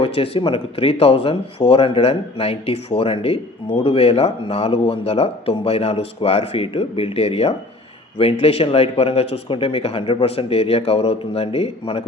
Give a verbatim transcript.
వచ్చేసి మనకు three thousand four hundred and ninety four అండి. మూడు వేల నాలుగు వందల తొంభై నాలుగు square feet built area. Ventilation light పరంగా చూసుకుంటే మీకు హండ్రెడ్ పర్సెంట్ ఏరియా కవర్ అవుతుందండి. మనకు